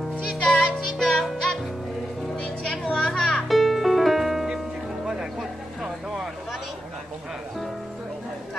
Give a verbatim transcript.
记得记得要领钱膜哈。你你我来看，看等下。